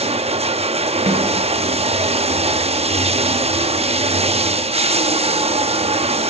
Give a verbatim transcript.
(no speech)